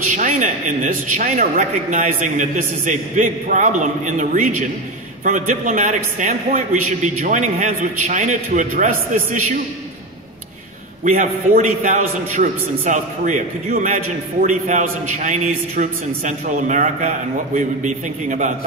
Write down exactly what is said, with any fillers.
China in this, China recognizing that this is a big problem in the region. From a diplomatic standpoint, we should be joining hands with China to address this issue. We have forty thousand troops in South Korea. Could you imagine forty thousand Chinese troops in Central America and what we would be thinking about that?